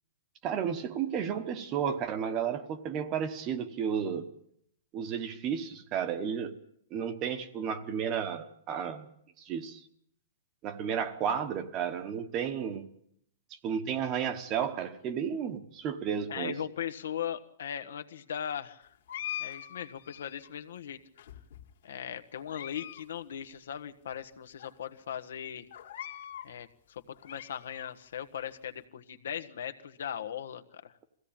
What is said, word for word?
Cara, eu não sei como que é João Pessoa, cara. Mas a galera falou que é meio parecido que o- os edifícios, cara, ele não tem, tipo, na primeira, a, como se diz? Na primeira quadra, cara, não tem, tipo, não tem arranha-céu, cara. Fiquei bem surpreso com É, João isso. Pessoa, é, antes da. É isso mesmo, João Pessoa é desse mesmo jeito. É, tem uma lei que não deixa, sabe? Parece que você só pode fazer. É, só pode começar a arranha-céu, parece que é depois de dez metros da orla, cara.